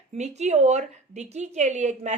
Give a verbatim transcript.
Mickey और विकी के लिए एक